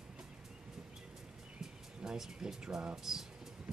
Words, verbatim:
Nice big drops.